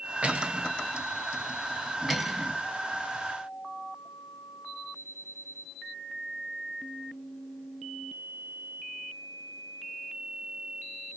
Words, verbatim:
(no speech)